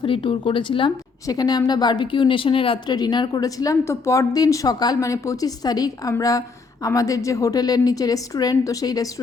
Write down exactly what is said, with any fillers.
Safari tour করেছিলাম। সেখানে আমরা বারবিকিউ নেশনে রাত্রে ডিনার করেছিলাম। তো পরদিন সকাল মানে পঁচিশ তারিখ আমরা আমাদের যে হোটেলের নিচে রেস্টুরেন্ট, তো সেই রেস্টুরেন্ট